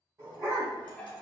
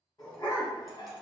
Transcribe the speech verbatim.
(no speech)